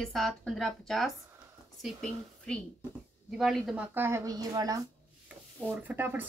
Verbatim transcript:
के साथ पंद्रह पचास शिपिंग फ्री। दिवाली धमाका है वो ये वाला। और फटाफट